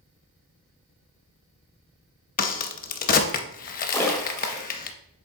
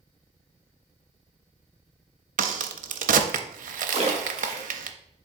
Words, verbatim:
(no speech)